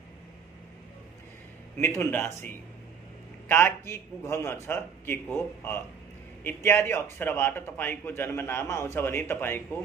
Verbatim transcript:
मिथुन राशि काकी कुघङ छ के को ह इत्यादि अक्षरबाट तपाईको जन्मनाम आउँछ भने तपाईको